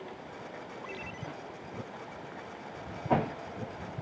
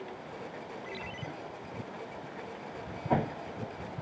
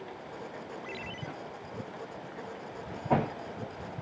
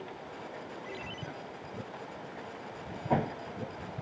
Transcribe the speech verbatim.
(no speech)